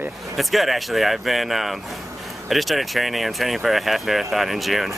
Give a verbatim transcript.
It's good actually. I've been, um, I just started training. I'm training for a half marathon in June.